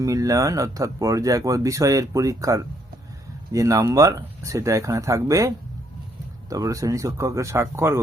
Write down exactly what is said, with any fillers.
মূল্যায়ন অর্থাৎ পর্যায়ক্রম বিষয়ের পরীক্ষার যে নাম্বার সেটা এখানে থাকবে। তারপরে শ্রেণী শিক্ষকের স্বাক্ষর